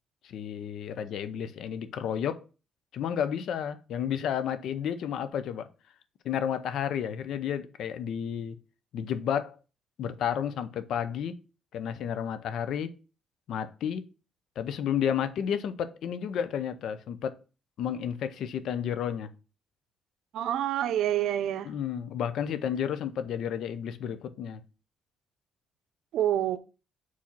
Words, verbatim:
Si raja iblisnya ini dikeroyok, cuma nggak bisa. Yang bisa matiin dia cuma apa coba? Sinar matahari. Akhirnya dia kayak di dijebak bertarung sampai pagi kena sinar matahari, mati. Tapi sebelum dia mati dia sempat ini juga ternyata sempat menginfeksi si Tanjiro-nya. Oh iya iya iya. Hmm, bahkan si Tanjiro sempat jadi raja iblis berikutnya. Oh.